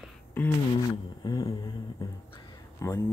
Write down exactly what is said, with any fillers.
Mm-hmm. Mm-hmm.